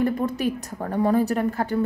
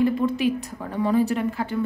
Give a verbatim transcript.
পড়তে ইচ্ছা করে না, মনে হয় যেন আমি খাটের